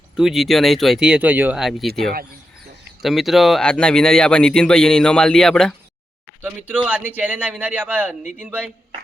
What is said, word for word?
તું જીત્યો નહીં ચોથી તો જો આ બી જીત્યો. તો મિત્રો આજના વિનરી આપણા નીતિનભાઈ એનો માલ દઈએ આપણે. તો મિત્રો આજની ચેલેન્જના વિનરી આપણા નીતિનભાઈ.